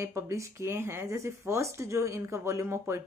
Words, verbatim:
Publish किए हैं। जैसे फर्स्ट जो इनका वॉल्यूम ऑफ पोइट्री